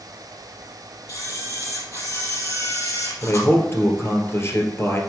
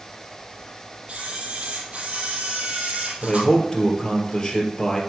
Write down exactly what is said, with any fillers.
But I hope to accomplish it by